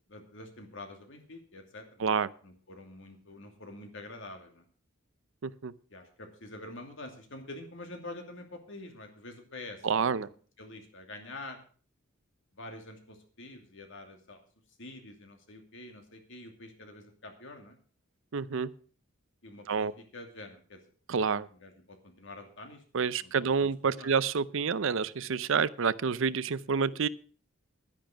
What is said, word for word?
da das temporadas do Benfica, etcétera, Claro. não foram muito não foram muito agradáveis, não é? Uhum. E acho que é preciso haver uma mudança. Isto é um bocadinho como a gente olha também para o país, não é? Tu vês o P S, o Claro, né? Partido Socialista, a ganhar vários anos consecutivos e a dar, sei lá, subsídios e não sei o quê, e não sei o quê, e o país cada vez a ficar pior, não é? Uhum. E uma pessoa Então, fica de género, quer dizer, claro. um gajo não pode continuar a votar nisto, não é? Pois Não cada pode um continuar. partilha a sua opinião, né, nas redes sociais, para aqueles vídeos informativos